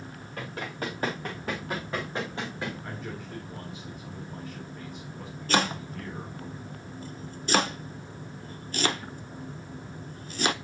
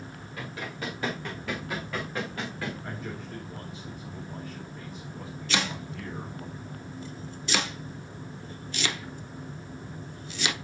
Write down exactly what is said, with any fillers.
I judged it once that some of my ship mates wasn't getting here.